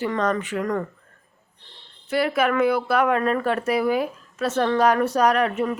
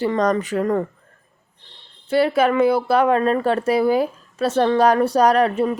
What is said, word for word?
किमां शृणु। फिर कर्मयोग का वर्णन करते हुए प्रसंगानुसार अर्जुन